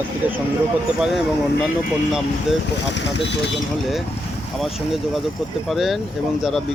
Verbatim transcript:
থেকে সংগ্রহ করতে পারেন এবং অন্যান্য পণ্য আপনাদের আপনাদের প্রয়োজন হলে আমার সঙ্গে যোগাযোগ করতে পারেন। এবং যারা